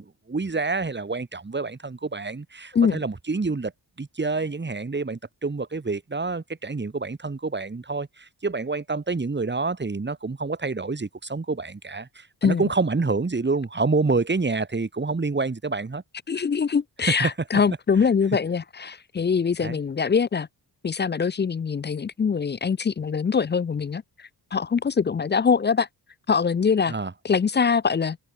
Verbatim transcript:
quý giá hay là quan trọng với bản thân của bạn. Có thể Ừm. là một chuyến du lịch đi chơi chẳng hạn đi, bạn tập trung vào cái việc đó, cái trải nghiệm của bản thân của bạn thôi, chứ bạn quan tâm tới những người đó thì nó cũng không có thay đổi gì cuộc sống của bạn cả, và nó cũng Ừm. không ảnh hưởng gì luôn, họ mua mười cái nhà thì cũng hổng liên quan gì tới bạn hết. Không, đúng là như vậy nha. Thế thì bây giờ Đấy. mình đã biết là vì sao mà đôi khi mình nhìn thấy những cái người anh chị mà lớn tuổi hơn của mình á, họ không có sử dụng mạng xã hội á bạn. Họ gần như là Ờ. lánh xa, gọi là